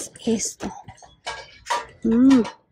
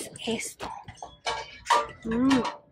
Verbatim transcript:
esto. Mm.